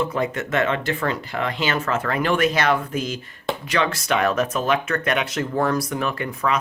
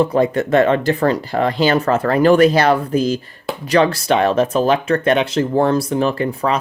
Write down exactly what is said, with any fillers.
look like that, that a different uh, hand frother. I know they have the jug style that's electric that actually warms the milk and froth